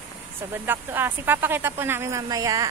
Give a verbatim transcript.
So, good luck to us. Ipapakita po namin mamaya